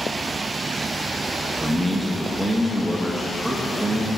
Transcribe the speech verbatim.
From me to the flame, whoever is first flame.